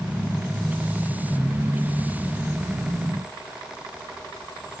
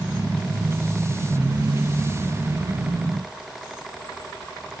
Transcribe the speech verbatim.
(no speech)